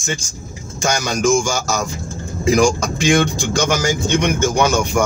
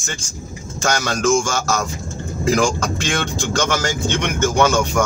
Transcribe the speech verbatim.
Sixth time and over, I've, you know, appealed to government, even the one of uh,